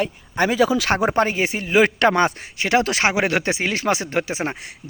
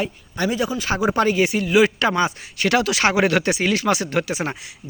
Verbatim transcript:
আমি যখন সাগর পাড়ে গেছি লইট্টা মাছ সেটাও তো সাগরে ধরতেছে, ইলিশ মাছের ধরতেছে না।